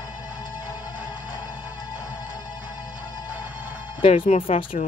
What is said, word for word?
There's more faster.